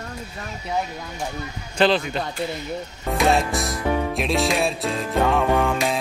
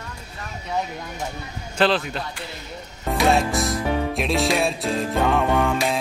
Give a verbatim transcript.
Exam क्या exam भाई, चलो सीधा आते रहेंगे। जेड़े शहर च जावां मैं